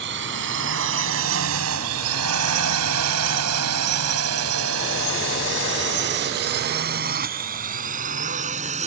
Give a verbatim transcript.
(no speech)